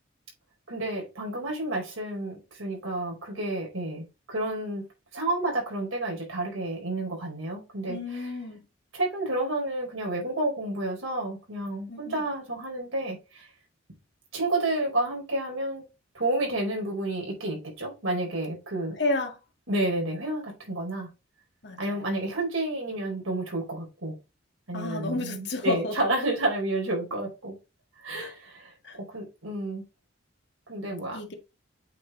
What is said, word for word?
근데 방금 하신 말씀 들으니까 그게 예 그런 상황마다 그런 때가 이제 다르게 있는 것 같네요. 근데 음. 최근 들어서는 그냥 외국어 공부여서 그냥 음. 혼자서 하는데 친구들과 함께하면 도움이 되는 부분이 있긴 있겠죠? 만약에 그 회화. 네네네. 회화 같은 거나 아니면 맞아요. 만약에 현지인이면 너무 좋을 것 같고 아 너무 아니면은 좋죠. 네 잘하는 사람이면 좋을 것 같고. 어 그 음 근데 뭐야 이게